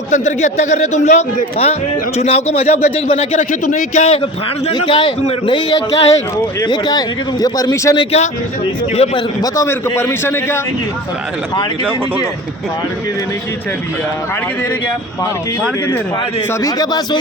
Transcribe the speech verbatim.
लोकतंत्र की हत्या कर रहे तुम लोग। हाँ, चुनाव को मजाक गजक बना के रखे तुमने। ये क्या है? ये क्या है? नहीं, ये क्या है? ये क्या है? ये परमिशन है क्या? ये बताओ मेरे को, परमिशन है क्या? सभी के पास